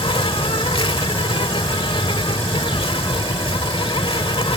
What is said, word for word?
(no speech)